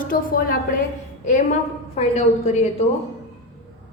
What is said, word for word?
first of all આપણે એમાં find out કરીએ તો